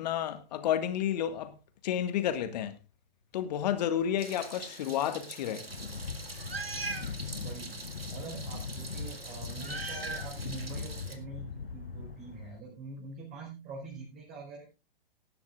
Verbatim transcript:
अपना अकॉर्डिंगली लो अब चेंज भी कर लेते हैं। तो बहुत ज़रूरी है कि आपका शुरुआत अच्छी रहे। अगर आप देखिए आप मुंबई और चेन्नई की जो टीम है, अगर उनके पांच ट्रॉफी जीतने का अगर